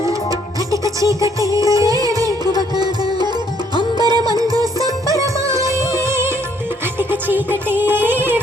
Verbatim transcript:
అటక చీకటే వేకువ కాగా అంబరమందు సంబరమాయే అటక చీకటే